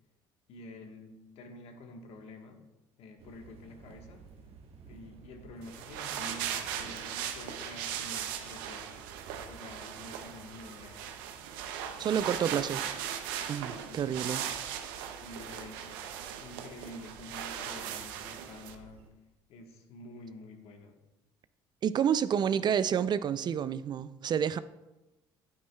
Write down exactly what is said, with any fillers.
y él termina con un problema eh, por el golpe en la cabeza. Y, y el problema es que solo corto plazo. Mm, terrible. Es muy, muy bueno. ¿Y cómo se comunica ese hombre consigo mismo? ¿Se deja